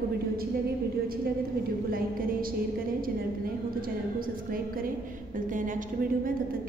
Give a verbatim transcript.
तो वीडियो अच्छी लगे वीडियो अच्छी लगे तो वीडियो को लाइक करें, शेयर करें। चैनल पर नए हो तो चैनल को सब्सक्राइब करें। मिलते हैं नेक्स्ट वीडियो में, तब तक